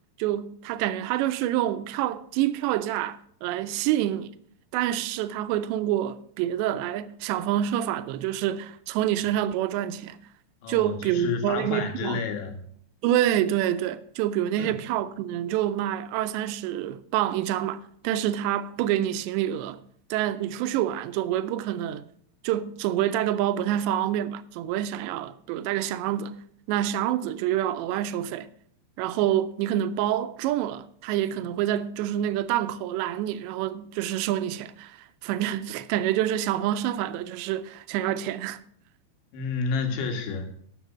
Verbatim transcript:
就他感觉他就是用票低票价来吸引你，但是他会通过别的来想方设法的，就是从你身上多赚钱。就哦，就比如是说那些票，返款之类的。对对对，就比如那些票可能就卖二三十磅一张嘛，但是他不给你行李额，但你出去玩总归不可能，就总归带个包不太方便吧，总归想要比如带个箱子，那箱子就又要额外收费。然后你可能包重了，他也可能会在就是那个档口拦你，然后就是收你钱，反正感觉就是想方设法的，就是想要钱。嗯，那确实。